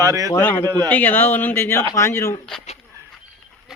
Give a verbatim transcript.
குட்டிக்கு ஏதாவது ஒன்றும் தெரிஞ்சா பாஞ்சிரும்.